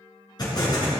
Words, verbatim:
(no speech)